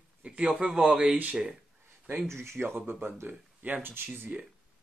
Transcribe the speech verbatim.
یه قیافه واقعیشه، نه اینجوری که یاقه ببنده، یه همچین چیزیه.